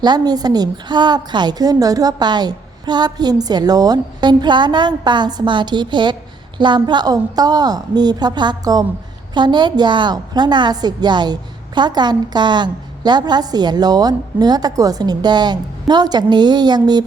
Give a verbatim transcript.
และมีสนิมคราบไขขึ้นโดยทั่วไปพระพิมพ์เสียโล้นเป็นพระนั่งปางสมาธิเพชรลำพระองค์ต้อมีพระพักตร์กลมพระเนตรยาวพระนาสิกใหญ่พระกานกลางและพระเสียรโล้นเนื้อตะกั่วสนิมแดงนอกจากนี้ยังมี